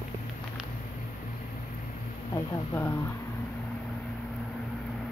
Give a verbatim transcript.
I have a